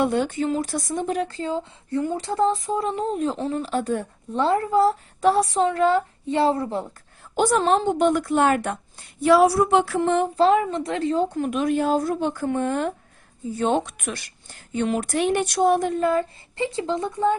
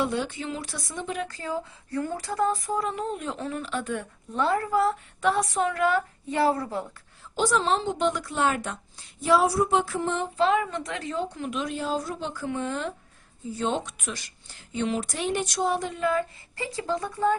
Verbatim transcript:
Balık yumurtasını bırakıyor. Yumurtadan sonra ne oluyor? Onun adı larva, daha sonra yavru balık. O zaman bu balıklarda yavru bakımı var mıdır, yok mudur? Yavru bakımı yoktur. Yumurta ile çoğalırlar. Peki balıklar